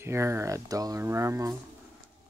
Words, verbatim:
Here at Dollarama,